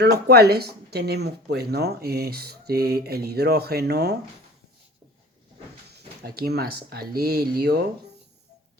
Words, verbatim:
los cuales tenemos pues, ¿no? Este, el hidrógeno, aquí más al helio,